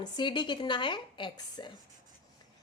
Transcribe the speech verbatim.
C D कितना है, x है।